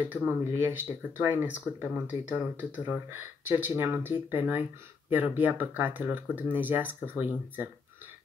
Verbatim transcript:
Tu mă miluiește, că Tu ai născut pe Mântuitorul tuturor, Cel ce ne-a mântuit pe noi de robia păcatelor cu dumnezeiască voință.